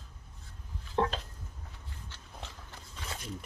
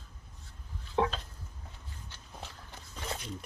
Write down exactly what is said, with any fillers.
เป็น